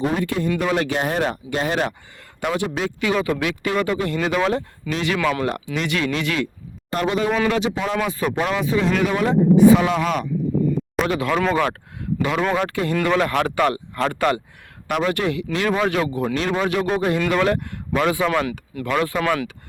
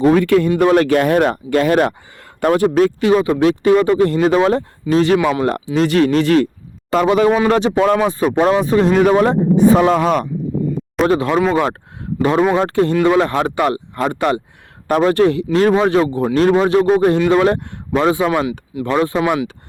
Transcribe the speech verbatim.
গভীরকে হিন্দিতে বলে গ্যাহেরা গ্যাহেরা। তারপর হচ্ছে ব্যক্তিগত, ব্যক্তিগতকে হিন্দিতে বলে নিজি মামলা, নিজি নিজি। তারপর থেকে বন্ধুরা আছে পরামর্শ, পরামর্শকে হিন্দিতে বলে সালাহা। হচ্ছে ধর্মঘট, ধর্মঘটকে হিন্দি বলে হরতাল, হরতাল। তারপর হচ্ছে নির্ভরযোগ্য, নির্ভরযোগ্যকে হিন্দি বলে ভরসামন্ত, ভরসামন্ত।